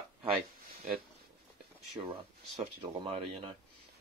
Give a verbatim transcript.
hey, it, she'll run. It's fifty dollar motor, you know.